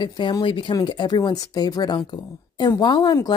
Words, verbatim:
family becoming everyone's favorite uncle. And while I'm glad